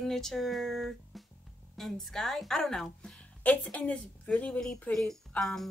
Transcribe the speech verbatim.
signature in sky. I don't know. It's in this really, really pretty um